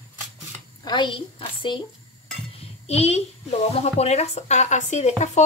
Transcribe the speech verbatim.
ahí, así. Y lo vamos a poner así, de esta forma.